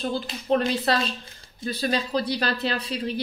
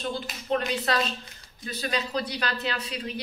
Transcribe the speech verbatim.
se retrouve pour le message de ce mercredi vingt et un février.